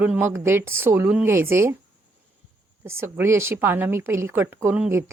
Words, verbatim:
मग देठ सोलून घ्यायचे. तर सगळी अशी पानं मी पहिली कट करून घेतली.